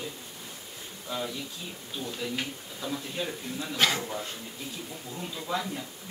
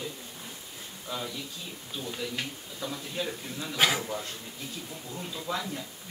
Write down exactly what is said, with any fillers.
які додані та матеріали кримінального провадження, які в обґрунтування